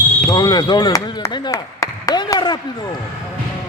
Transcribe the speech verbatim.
Doble, doble, muy bien, venga, venga rápido.